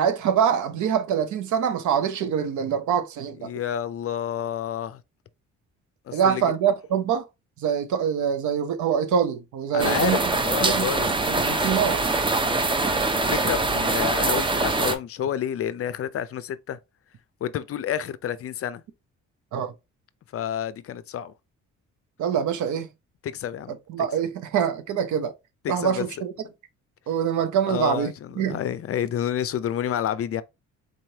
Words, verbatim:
ساعتها بقى قبليها ب ثلاثين سنه ما صعدتش غير ال اربعة وتسعين ده. يا الله. اصل اللي راح في ج... انديه في اوروبا زي إيط- زي يوفي- هو ايطالي، هو زي انا عارف يوفنتوس انا عارف ايطالي خمسينات. الفكره في ان انا قلت الارقام مش هو ليه، لان هي خدتها ألفين وستة وانت بتقول اخر ثلاثين سنه، اه فدي كانت صعبه. يلا يا باشا ايه. تكسب يا عم، أطلع تكسب. ايه كده كده. روح تكسب بقى شوف بس. شغلك ونبقى نكمل اه بعدين. عشان هي هيدهنوني اسود ورموني مع العبيد يعني.